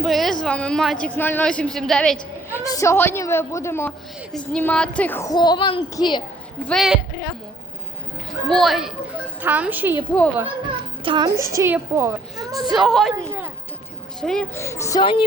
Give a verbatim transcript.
З вами Матік нуль нуль сім сім дев'ять. Сьогодні ми будемо знімати хованки в Рему. Ой, там ще є повар. Там ще є повар. Сьогодні... Сьогодні... Сьогодні